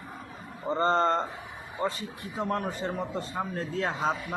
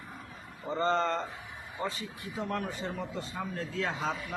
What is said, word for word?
ওরা অশিক্ষিত মানুষের মতো সামনে দিয়ে হাত না